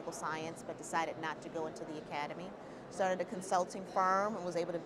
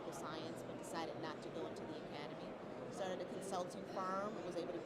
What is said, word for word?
science, but decided not to go into the academy. Started a consulting firm and was able to